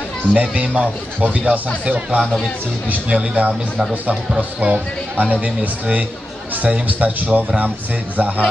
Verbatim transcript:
Nevím, povídal jsem si o Klánovicích, když měli dámy z Na dosahu proslov a nevím, jestli se jim stačilo v rámci zahájení